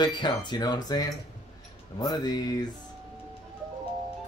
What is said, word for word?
it counts, you know what I'm saying? And one of these.